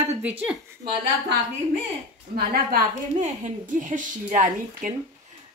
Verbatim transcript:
بيجي مالا باغي مي مالا باغي مي هندي حش شيراني كن